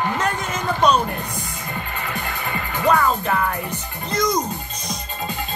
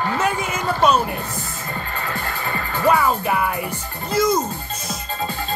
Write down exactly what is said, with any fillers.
Mega in the bonus. Wow, guys. Huge.